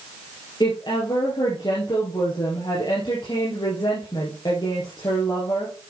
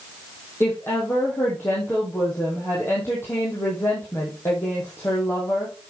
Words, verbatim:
If ever her gentle bosom had entertained resentment against her lover,